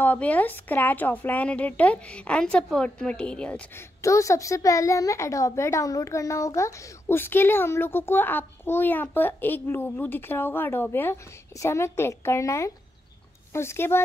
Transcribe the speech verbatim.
Adobe Scratch offline editor and support materials. तो सबसे पहले हमें Adobe डाउनलोड करना होगा। उसके लिए हम लोगों को आपको यहाँ पर एक ब्लू ब्लू दिख रहा होगा Adobe, इसे हमें क्लिक करना है। उसके बाद